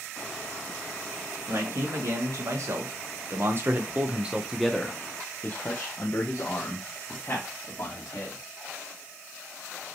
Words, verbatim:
When I came again to myself, the monster had pulled himself together, his crutch under his arm, his hat upon his head.